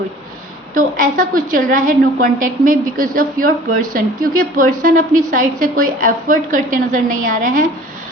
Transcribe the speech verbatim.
तो ऐसा कुछ चल रहा है नो कांटेक्ट में बिकॉज ऑफ योर पर्सन, क्योंकि पर्सन अपनी साइड से कोई एफर्ट करते नज़र नहीं आ रहे हैं।